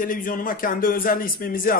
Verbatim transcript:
televizyonuma kendi özel ismimizi